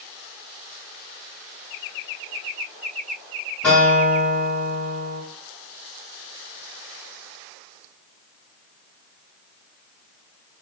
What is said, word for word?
(no speech)